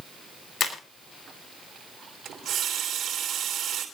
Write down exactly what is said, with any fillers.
(no speech)